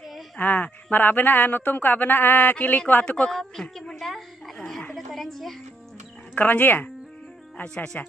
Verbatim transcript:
Ah, mar abena notum ko abena kili ko hatu ko. Keranji ya. अच्छा अच्छा